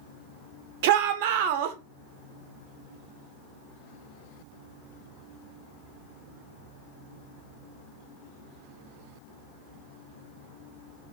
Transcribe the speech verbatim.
Come on!